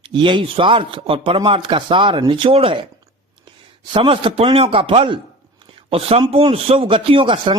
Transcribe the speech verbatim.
यही स्वार्थ और परमार्थ का सार निचोड़ है। समस्त पुण्यों का फल और संपूर्ण शुभ गतियों का